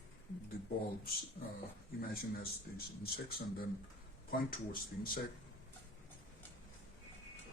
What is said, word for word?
the bulbs, uh, imagine as these insects, and then point towards the insect.